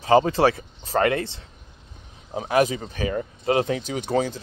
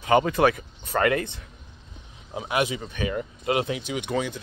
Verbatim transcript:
probably to like Fridays um, as we prepare. The other thing too is going into